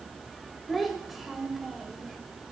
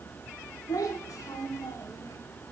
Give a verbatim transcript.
Pretending